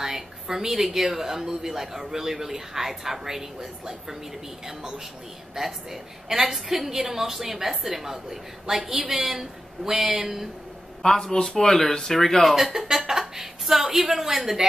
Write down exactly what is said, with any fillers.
Like, for me to give a movie like a really, really high top rating was like for me to be emotionally invested. And I just couldn't get emotionally invested in Mowgli. Like, even when... Possible spoilers, here we go. So even when the dad